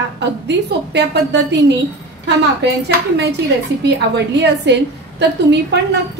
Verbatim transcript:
अगदी सोप्या पद्धतीने ह्या माकड्यांच्या किम्याची रेसिपी आवडली असेल तर तुम्ही पण नक्की